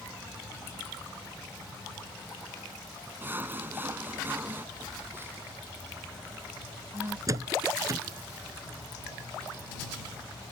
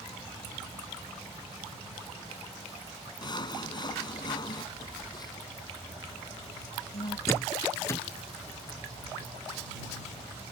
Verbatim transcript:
(no speech)